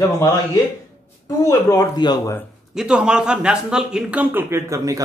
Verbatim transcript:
जब हमारा ये टू अब्रॉड दिया हुआ है, ये तो हमारा था नेशनल इनकम कैलकुलेट करने का।